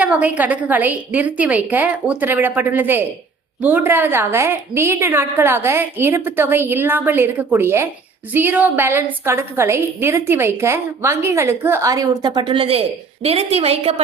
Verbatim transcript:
வகை கணக்குகளை நிறுத்தி வைக்க உத்தரவிடப்பட்டுள்ளது. மூன்றாவதாக, நீண்ட நாட்களாக இருப்பு தொகை இல்லாமல் இருக்கக்கூடிய ஜீரோ பேலன்ஸ் கணக்குகளை நிறுத்தி வைக்க வங்கிகளுக்கு அறிவுறுத்தப்பட்டுள்ளது. நிறுத்தி வைக்கப்பட்ட